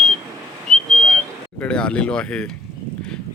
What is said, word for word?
कडे आलेलो आहे